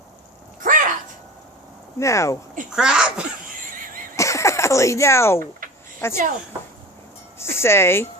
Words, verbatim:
Crap! No. Crap? Ellie, no. Let's no. Say...